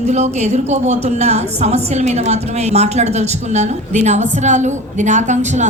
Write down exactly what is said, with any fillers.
ఇందులోకి ఎదుర్కోబోతున్న సమస్యల మీద మాత్రమే మాట్లాడదలుచుకున్నాను. దీని అవసరాలు, దీని ఆకాంక్షలు